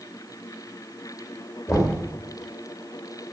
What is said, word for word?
(no speech)